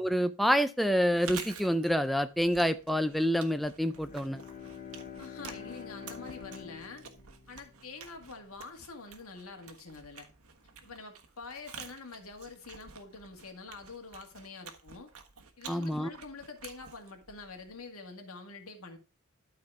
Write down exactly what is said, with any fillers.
ஒரு பாயச ருசிக்கு வந்துராதா? தேங்காய் பால், வெல்லம் எல்லாத்தையும் போட்டோனே. ஆஹா இல்லைங்க. அந்த மாரி வரல. ஆனா தேங்கா பால் வாசம் வந்து நல்லா இருந்துச்சுங்க அதுல. இப்ப நம்ம பாயாசம்னா நம்ம ஜவ்வரிசிலாம் போட்டு நம்ம செய்றனால அது ஒரு வாசனையா இருக்கும். இது வந்து ஆமா. முழுக்க முழுக்க தேங்கா பால் மட்டும் தான். வேற எதுவுமே இத வந்து டாமினேட்டே பண்